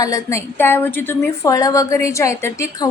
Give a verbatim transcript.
चालत नाही. त्याऐवजी तुम्ही फळं वगैरे जे आहेत तर ती खाऊ